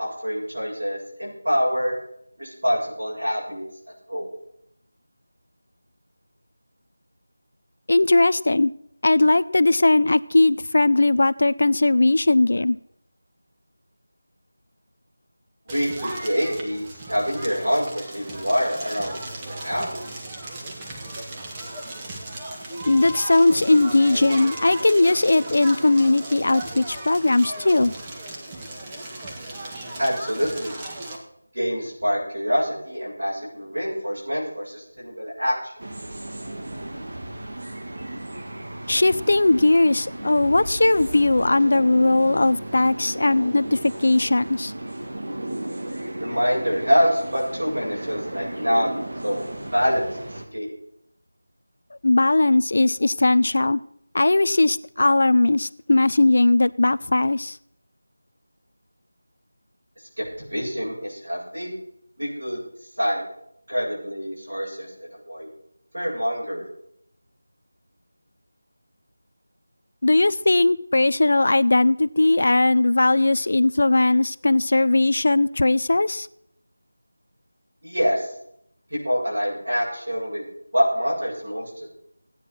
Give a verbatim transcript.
offering choices, empower responsible habits at home. Interesting. I'd like to design a kid friendly water conservation game. Dream creativity, having their own drinking water from now. That sounds engaging. I can use it in community outreach programs too. Absolutely. Games spark curiosity and passive reinforcement for sustainable action. Shifting gears, oh, what's your view on the role of tags and notifications? Reminder helps, but too many feels like now, so balance is key. Balance is essential. I resist alarmist messaging that backfires. Skepticism is healthy. We could cite credibility sources and avoid fear mongering. Do you think personal identity and values influence conservation choices? Yes, people align action with what matters most to them.